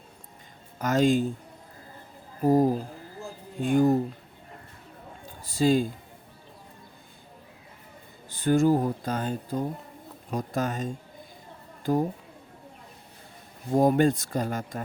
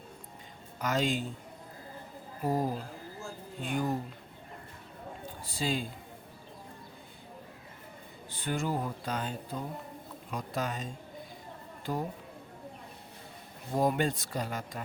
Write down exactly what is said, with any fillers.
आई ओ you से शुरू होता है तो होता है तो वोवेल्स कहलाता है।